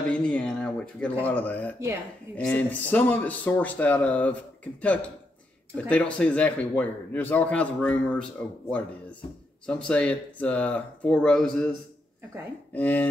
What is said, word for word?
Indiana, which we get okay. a lot of that. Yeah. And some of it's sourced out of Kentucky, but okay. they don't say exactly where. There's all kinds of rumors of what it is. Some say it's uh, Four Roses. Okay. And